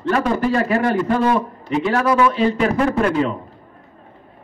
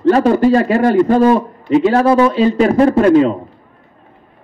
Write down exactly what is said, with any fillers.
la tortilla que ha realizado y que le ha dado el tercer premio.